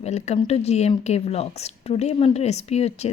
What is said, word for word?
Welcome to GMK vlogs. Today మన recipe వచ్చేసి